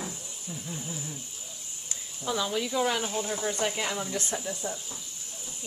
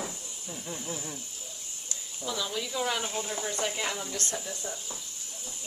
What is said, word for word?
Hold on, will you go around and hold her for a second and let me just set this up?